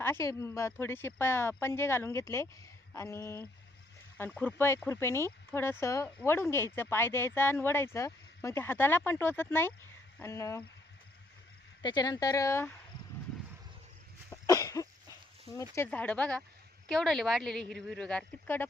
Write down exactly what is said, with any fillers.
असे थोडेसे प पंजे घालून घेतले आणि आणि खुरप खुरपेनी थोडंसं वडून घ्यायचं, पाय द्यायचा आणि वडायचं, मग ते हाताला पण टोचत नाही. आणि त्याच्यानंतर मिरचे झाडं बघा केवढले वाढलेले हिरवी हिरवीगार, कितकं